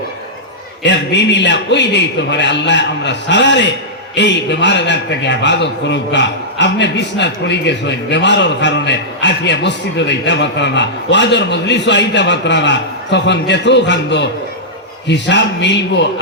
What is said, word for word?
এর দিনিলা ওই দিতে পারে আল্লাহ আমরা সারারে এই বেমার আজার থেকে হেফাজত করুক। আপনি বিছনাত পড়ে গেছেন বেমারের কারণে আঠিয়া মসজিদে যাইতে পারতাম না, ওয়াজের মজলিসও আইতে পারতাম না, তখন যেত খান্দ হিসাব মিলবো।